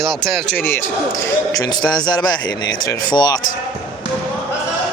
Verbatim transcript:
Tercih edir. Üçüncüdən zərbə yerinə yetirir Fuad.